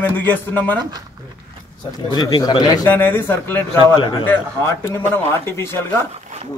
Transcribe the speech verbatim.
ఎందుకు చేస్తున్నాం మనం? బ్లడ్ అనేది సర్క్యులేట్ కావాలి అంటే హార్ట్ ని మనం ఆర్టిఫిషియల్ గా